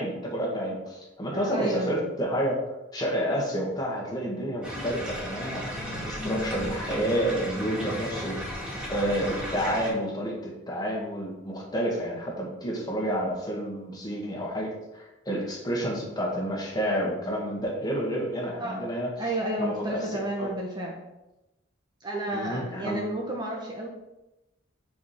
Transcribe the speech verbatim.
تاكل اكل عادي. اما انت مثلا لو ايوه. سافرت حاجه في شرق اسيا وبتاع، هتلاقي الدنيا مختلفه تماما. استراكشر الحياه، الكمبيوتر نفسه، آه، التعامل، طريقه التعامل مختلفه. يعني حتى لما تيجي تتفرجي على فيلم صيني او حاجه، الاكسبريشنز بتاعت المشاعر والكلام من ده غير غير هنا. احنا اه. عندنا هنا ايوه ايوه، احنا مختلفة متمسك تماما اه بالفعل. انا مهم. احنا يعني ممكن ما اعرفش قوي